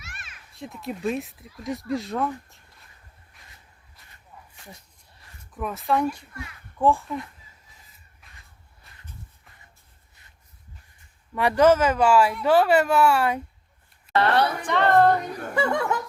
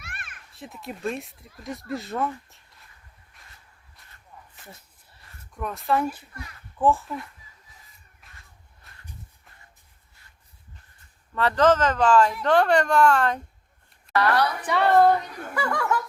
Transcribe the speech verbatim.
Ще такі бистрі, кудись біжать. Це круасанчики, кофе. Ма, довивай, довивай. Чао, чао.